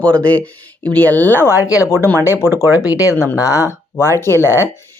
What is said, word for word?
போகிறது, இப்படி எல்லாம் வாழ்க்கையில் போட்டு மண்டையை போட்டு குழப்பிக்கிட்டே இருந்தோம்னா வாழ்க்கையில்